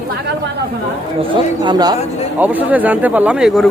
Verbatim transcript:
আমরা অবশেষে জানতে পারলাম এই গরু